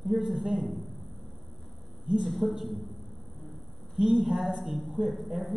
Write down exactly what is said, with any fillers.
Here's the thing. He's equipped you. He has equipped every